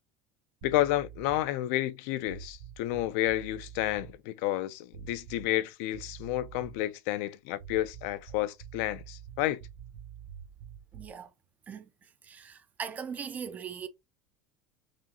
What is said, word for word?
Because I'm now I'm very curious to know where you stand because this debate feels more complex than it appears at first glance, right? Yeah, I completely agree.